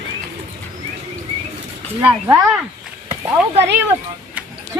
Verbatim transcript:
લાલવા બહુ ગરીબ